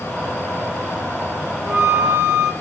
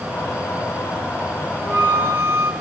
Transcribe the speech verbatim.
(no speech)